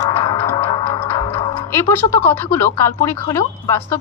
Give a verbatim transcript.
এই পর্যন্ত কথাগুলো কাল্পনিক হলেও বাস্তব